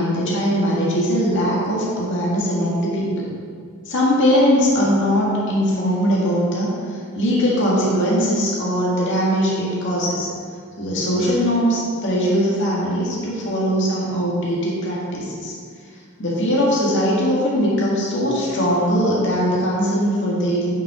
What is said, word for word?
the child marriage is a lack of awareness among the people. Some parents are not informed about the legal consequences or the damage it causes. So the social norms pressure the families to follow some outdated practices. The fear of society often becomes so stronger than the concern for their